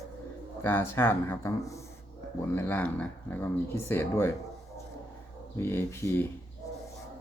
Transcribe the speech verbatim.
กาชาดนะครับทั้งบนและล่างนะแล้วก็มีพิเศษด้วย วี ไอ พี